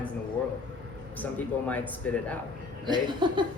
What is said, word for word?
in the world. Some people might spit it out, right?